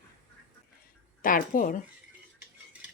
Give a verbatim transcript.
তারপর